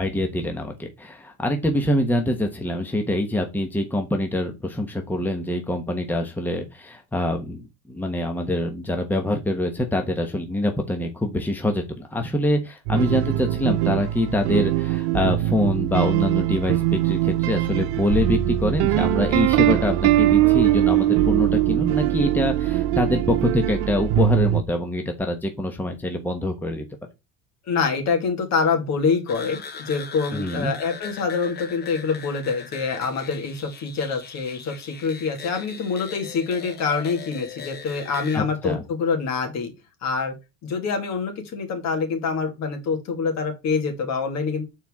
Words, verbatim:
Idea দিলেন আমাকে। আরেকটা বিষয় আমি জানতে চাচ্ছিলাম সেইটা এই যে আপনি যে কোম্পানিটার প্রশংসা করলেন যে এই কোম্পানিটা আসলে আ মানে আমাদের যারা ব্যবহারকারী রয়েছে তাদের আসলে নিরাপত্তা নিয়ে খুব বেশি সচেতন। আসলে আমি জানতে চাচ্ছিলাম তারা কি তাদের আ ফোন বা অন্যান্য ডিভাইস বিক্রির ক্ষেত্রে আসলে বলে বিক্রি করেন যে আমরা এই সেবাটা আপনাকে দিচ্ছি এইজন্য আমাদের পণ্যটা কিনুন নাকি এটা তাদের পক্ষ থেকে একটা উপহারের মতো এবং এটা তারা যেকোনো সময় চাইলে বন্ধও করে দিতে পারে? না, এটা কিন্তু তারা বলেই করে। যেরকম হুম, আ Apple সাধারণত কিন্তু এগুলো বলে দেয় যে, আমাদের এইসব ফিচার আছে, এইসব সিকিউরিটি আছে। আমি কিন্তু মূলত এই সিকিউরিটির কারণেই কিনেছি। যাতে আমি আমার আচ্ছা। তথ্যগুলো না দেই। আর যদি আমি অন্য কিছু নিতাম তাহলে কিন্তু আমার মানে তথ্যগুলো তারা পেয়ে যেত বা অনলাইনে কিন